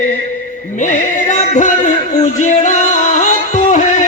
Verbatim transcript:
मेरा घर उजड़ा तो है